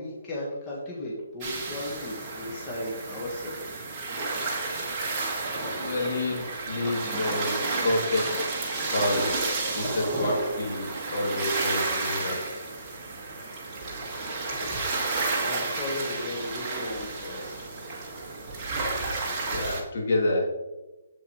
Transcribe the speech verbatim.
we can cultivate both qualities inside ourselves. Really need to know process stars instead of what you always want to And follow your vision and choices. do. Together